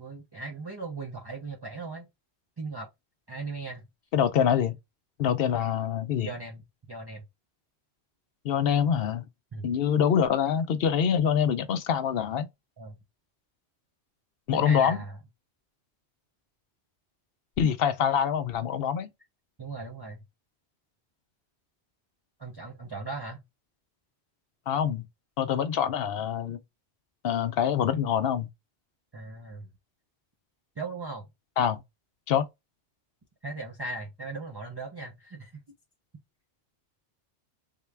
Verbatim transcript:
Ui, ai cũng biết luôn, huyền thoại của Nhật Bản luôn ấy, King of Anime. Cái đầu tiên là gì? Cái đầu tiên là cái gì? Your Name, Your Name. Your Name hả? Ừ. Hình như đâu có được đâu ta, tôi chưa thấy Your Name được nhận Oscar bao giờ ấy. Ừ. Mộ Đông Đóm. À... cái gì Phai Pha La đúng không, là Mộ Đông Đóm ấy. Đúng rồi, đúng rồi. Ông chọn ông chọn đó hả? Không, tôi, tôi vẫn chọn ở uh, cái một đất ngòn không. À, chốt đúng không? Sao? Chốt. Thế thì ông sai rồi, thế mới đúng là Mộ Đông Đóm nha.